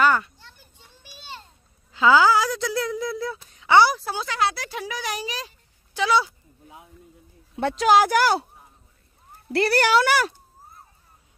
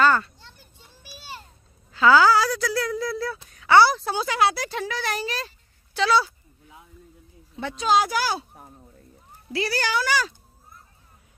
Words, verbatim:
हाँ हाँ आ जाओ जल्दी जल्दी जल्दी आओ, समोसा खाते ठंडे हो जाएंगे। चलो बच्चों आ जाओ, दीदी आओ ना।